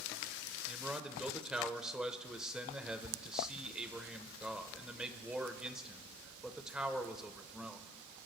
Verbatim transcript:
Nimrod then built a tower so as to ascend to heaven to see Abraham's God and to make war against him, but the tower was overthrown.